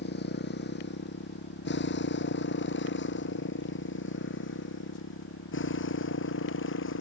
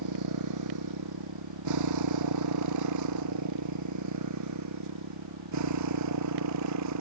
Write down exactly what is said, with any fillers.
(no speech)